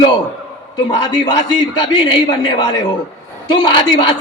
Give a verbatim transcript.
लो, तुम आदिवासी कभी नहीं बनने वाले हो। तुम आदिवासी